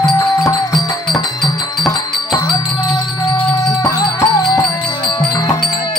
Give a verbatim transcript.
(no speech)